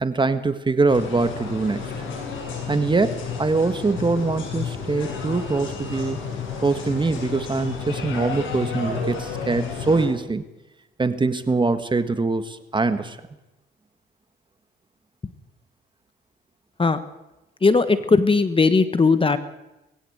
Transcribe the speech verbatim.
and trying to figure out what to do next. And yet, I also don't want to stay too close to be close to me because I'm just a normal person who gets scared so easily when things move outside the rules I understand. Huh. You know, it could be very true that